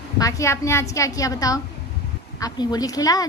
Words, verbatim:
बाकी आपने आज क्या किया बताओ? आपने होली खेला?